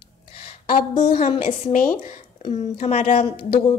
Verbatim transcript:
अब हम इसमें हमारा दो